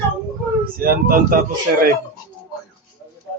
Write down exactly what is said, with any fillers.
Si Anton tapos si Red.